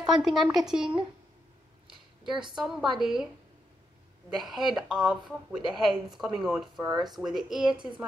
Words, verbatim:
Fun thing I'm getting. There's somebody, the head of, with the heads coming out first, with the eight is my